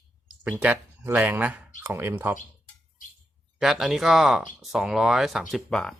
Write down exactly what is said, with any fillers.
เป็นแก๊สแรงนะของ เอ็ม ท็อป แก๊สอันนี้ก็สองร้อยสามสิบบาท